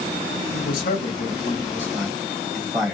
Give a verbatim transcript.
The survey concluded with smoke and fire.